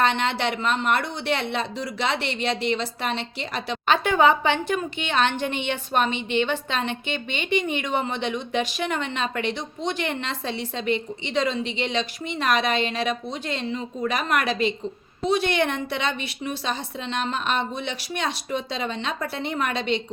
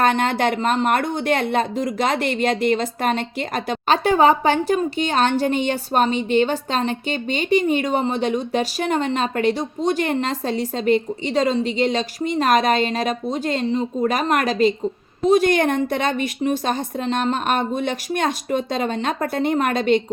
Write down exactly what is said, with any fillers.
ದಾನ ಧರ್ಮ ಮಾಡುವುದೇ ಅಲ್ಲ, ದುರ್ಗಾದೇವಿಯ ದೇವಸ್ಥಾನಕ್ಕೆ ಅಥವಾ ಪಂಚಮುಖಿ ಆಂಜನೇಯ ಸ್ವಾಮಿ ದೇವಸ್ಥಾನಕ್ಕೆ ಭೇಟಿ ನೀಡುವ ಮೊದಲು ದರ್ಶನವನ್ನ ಪಡೆದು ಪೂಜೆಯನ್ನ ಸಲ್ಲಿಸಬೇಕು. ಇದರೊಂದಿಗೆ ಲಕ್ಷ್ಮೀನಾರಾಯಣರ ಪೂಜೆಯನ್ನು ಕೂಡ ಮಾಡಬೇಕು. ಪೂಜೆಯ ನಂತರ ವಿಷ್ಣು ಸಹಸ್ರನಾಮ ಹಾಗೂ ಲಕ್ಷ್ಮೀ ಅಷ್ಟೋತ್ತರವನ್ನ ಪಠನೆ ಮಾಡಬೇಕು.